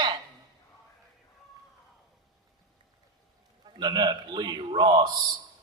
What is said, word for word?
Nanette Lee Ross.